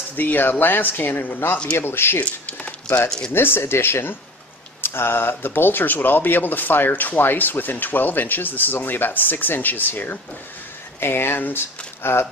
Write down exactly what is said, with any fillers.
the uh, las cannon would not be able to shoot. But in this edition, uh, the bolters would all be able to fire twice within twelve inches. This is only about six inches here. And uh,